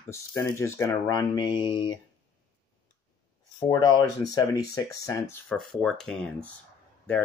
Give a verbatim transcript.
The spinach is going to run me four dollars and seventy-six cents for four cans.